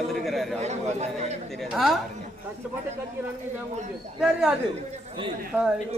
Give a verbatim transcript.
தெரியாது.